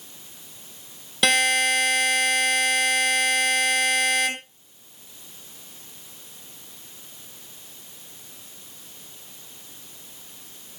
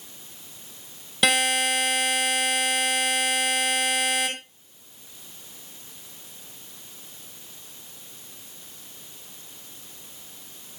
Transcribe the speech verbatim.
(no speech)